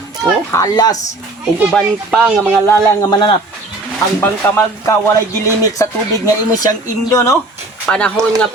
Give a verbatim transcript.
O halas ug uban pa nga mga lala nga mananap. Ang bangkamag ka walay gilimit sa tubig nga imo siyang imdo no. Panahon nga